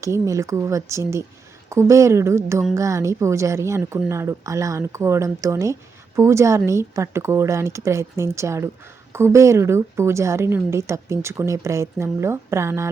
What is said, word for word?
కి మెలకువ వచ్చింది. కుబేరుడు దొంగ అని పూజారి అనుకున్నాడు. అలా అనుకోవడంతోనే పూజారిని పట్టుకోవడానికి ప్రయత్నించాడు. కుబేరుడు పూజారి నుండి తప్పించుకునే ప్రయత్నంలో ప్రాణాలు